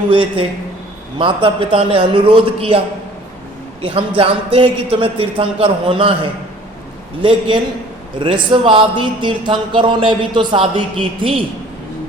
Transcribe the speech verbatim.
हुए थे, माता पिता ने अनुरोध किया कि हम जानते हैं कि तुम्हें तीर्थंकर होना है, लेकिन ऋषवादी तीर्थंकरों ने भी तो शादी की थी,